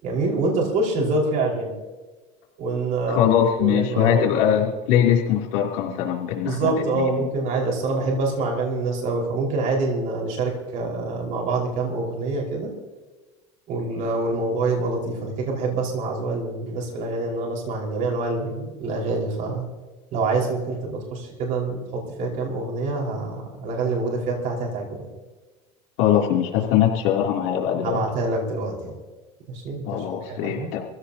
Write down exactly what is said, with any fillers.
جميل، وانت تخش نزود فيها اغاني ون... خلاص ماشي، وهتبقى بلاي ليست مشتركة مثلا بيننا احنا بالظبط. اه الاتنين. ممكن عادي، اصل انا بحب اسمع اغاني الناس قوي، فممكن عادي ن- نشارك آه، مع بعض كام اغنيه كده، وال- والموضوع يبقى لطيف. انا كده كده بحب اسمع اذواق الناس في الاغاني، ان انا بسمع جميع انواع ال- الاغاني. فلو عايز ممكن تبقى تخش كده تحط فيها كام اغنيه، ه- الاغاني اللي موجوده فيها بتاعتي هتعجبك. خلاص مش هستناك تشيرها معايا بقى دلوقتي. هبعتها لك دلوقتي. ماشي، ماشي، خلاص حاجه. اتفق.